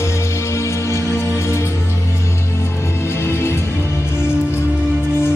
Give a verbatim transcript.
(no speech)